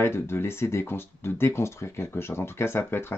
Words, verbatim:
de, de laisser déconstru- de déconstruire quelque chose. En tout cas, ça peut être